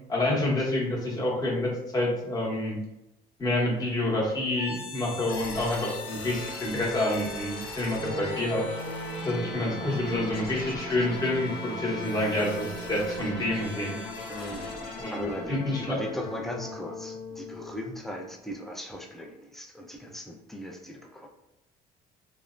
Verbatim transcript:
Allein schon deswegen, dass ich auch in letzter Zeit, ähm, mehr mit Videografie mache und auch einfach 'n richtiges Interesse an an Cinematografie habe, dass ich mir ganz cool finde, so so 'n richtig schönen Film produzieren zu sagen: „Ja, das ist der ist von dem und dem.“ Mhm. Aber überleg überleg doch mal ganz kurz, die Berühmtheit, die du als Schauspieler genießt und die ganzen Deals, die du bekommst.